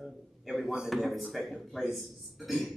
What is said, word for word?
everyone in their respective places.